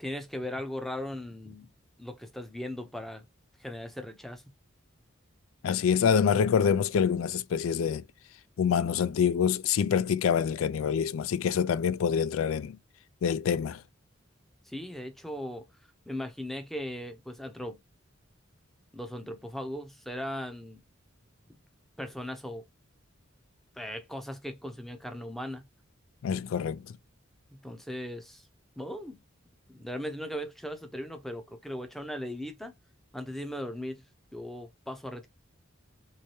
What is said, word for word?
tienes que ver algo raro en lo que estás viendo para generar ese rechazo. Así es. Además, recordemos que algunas especies de humanos antiguos sí practicaban el canibalismo, así que eso también podría entrar en el tema. Sí, de hecho, me imaginé que pues antro- los antropófagos eran personas o eh, cosas que consumían carne humana. Es correcto. Entonces, bueno, realmente nunca había escuchado este término, pero creo que le voy a echar una leidita antes de irme a dormir. Yo paso a retirar.